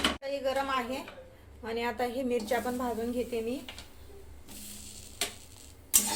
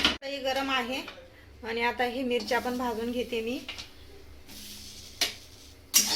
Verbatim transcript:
कढई गरम आहे आणि आता ही मिरची आपण भाजून घेते मी.